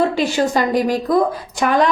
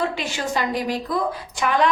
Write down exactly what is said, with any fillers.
tissues అండి మీకు చాలా